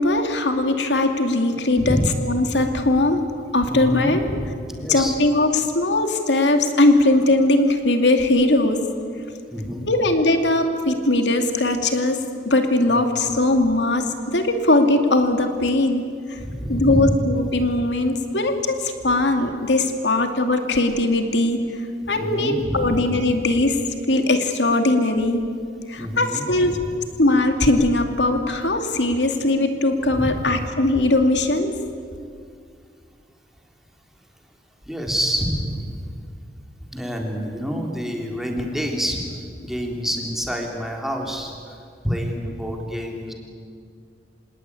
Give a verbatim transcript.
But how we try to recreate that sounds at home afterward, Yes. jumping off small steps and pretending we were heroes. We Mhm. ended up with mirror scratches, but we laughed so much that we forget all the pain. Those happy moments weren't just fun, they sparked our creativity and made ordinary days feel extraordinary. I still smile thinking about how seriously we took our action hero missions. Yes. And you know, the rainy days, games inside my house, playing board games,